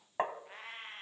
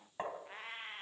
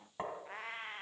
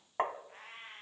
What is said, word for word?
(no speech)